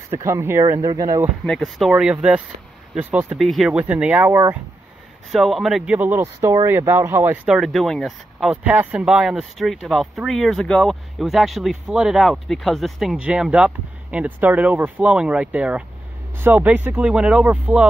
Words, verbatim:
to come here and they're gonna make a story of this. They're supposed to be here within the hour. So I'm gonna give a little story about how I started doing this. I was passing by on the street about three years ago. It was actually flooded out because this thing jammed up and it started overflowing right there. So basically when it overflowed,